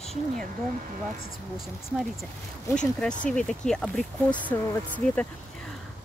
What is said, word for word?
Дом двадцать восемь. Посмотрите, очень красивые такие абрикосового цвета